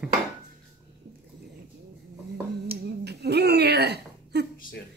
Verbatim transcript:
See it.